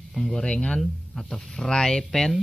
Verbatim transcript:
penggorengan atau fry pan.